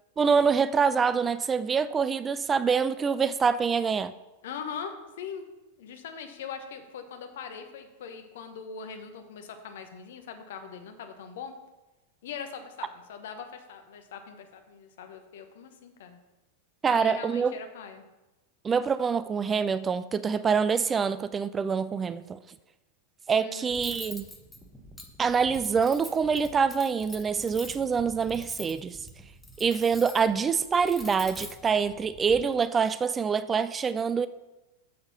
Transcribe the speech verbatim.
Tipo, no ano retrasado, né? Que você vê a corrida sabendo que o Verstappen ia ganhar. Aham, sim, justamente. Eu acho que foi quando eu parei, foi, foi quando o Hamilton começou a ficar mais ruimzinho, sabe? O carro dele não tava tão bom. E era só Verstappen, só dava Verstappen, Verstappen, Verstappen, Verstappen. Eu fiquei, eu, como assim, cara? Cara, o Realmente meu, era paia. o meu problema com o Hamilton, que eu tô reparando esse ano que eu tenho um problema com o Hamilton, é que analisando como ele estava indo nesses últimos anos na Mercedes e vendo a disparidade que tá entre ele e o Leclerc, tipo assim, o Leclerc chegando